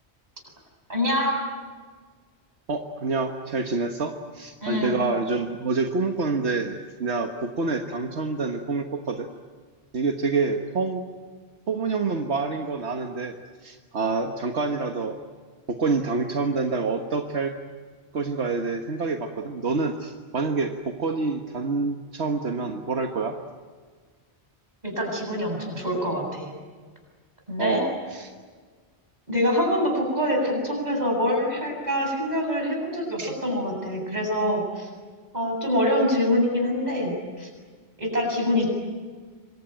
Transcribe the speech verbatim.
안녕. 어, 그냥 잘 지냈어? 아니, 응, 내가 요즘 어제 꿈을 꿨는데, 내가 복권에 당첨되는 꿈을 꿨거든? 이게 되게 소, 소문없는 말인 건 아는데, 아, 잠깐이라도 복권이 당첨된다면 어떻게 할 것인가에 대해 생각해 봤거든? 너는 만약에 복권이 당첨되면 뭘 할 거야? 일단 기분이 엄청 좋을 것 같아. 근데 어, 내가 한 번도 복권에 당첨돼서 뭘 할까 생각을 해본 적이 없었던 것 같아. 그래서 어, 좀 어려운 질문이긴 한데 일단 기분이